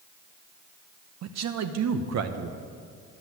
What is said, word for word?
"What shall I do?" cried the woman.